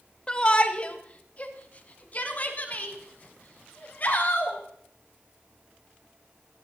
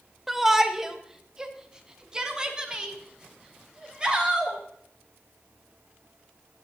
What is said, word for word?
Who are you? Get, get away from me! No!